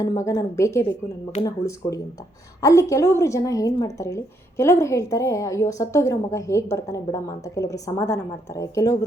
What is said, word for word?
ನನ್ನ ಮಗ ನನಗೆ ಬೇಕೇ ಬೇಕು, ನನ್ನ ಮಗನ ಉಳಿಸ್ಕೊಡಿ ಅಂತ. ಅಲ್ಲಿ ಕೆಲವೊಬ್ರು ಜನ ಏನು ಮಾಡ್ತಾರೆ ಹೇಳಿ, ಕೆಲವೊಬ್ರು ಹೇಳ್ತಾರೆ ಅಯ್ಯೋ ಸತ್ತೋಗಿರೋ ಮಗ ಹೇಗೆ ಬರ್ತಾನೆ ಬಿಡಮ್ಮ ಅಂತ ಕೆಲವೊಬ್ರು ಸಮಾಧಾನ ಮಾಡ್ತಾರೆ. ಕೆಲವೊಬ್ರು